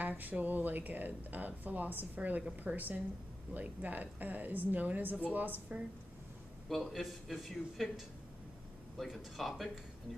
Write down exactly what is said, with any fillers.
actual, like, a, a philosopher, like a person, like, that uh, is known as a well, philosopher? Well, if, if you picked, like, a topic, and you